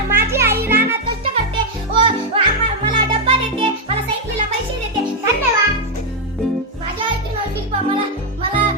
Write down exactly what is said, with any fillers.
माझी आई रानात कष्ट करते व मला डब्बा देते, मला सायकलीला पैसे देते. धन्यवाद. माझ्या आईचे नाव शिल्पा. मला मला